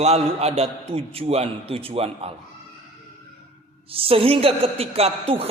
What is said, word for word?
Lalu ada tujuan-tujuan Allah. Sehingga ketika Tuhan